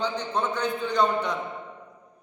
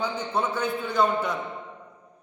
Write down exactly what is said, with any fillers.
మంది కుల క్రైస్తవులుగా ఉంటారు.